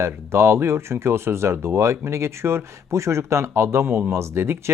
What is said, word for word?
dağılıyor. Çünkü o sözler dua hükmüne geçiyor. Bu çocuktan adam olmaz dedikçe